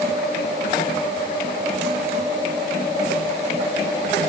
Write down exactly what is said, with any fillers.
(no speech)